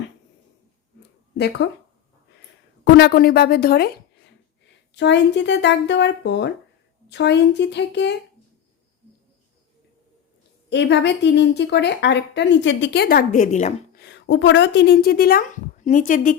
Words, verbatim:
দেখো কোনাকুনিভাবে ধরে ছয় ইঞ্চিতে দাগ দেওয়ার পর ছয় ইঞ্চি থেকে এইভাবে তিন ইঞ্চি করে আরেকটা নিচের দিকে দাগ দিয়ে দিলাম, উপরেও তিন ইঞ্চি দিলাম, নিচের দিকে